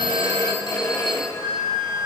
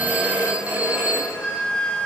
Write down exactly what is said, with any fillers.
(no speech)